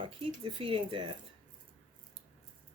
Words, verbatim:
I'll keep defeating death.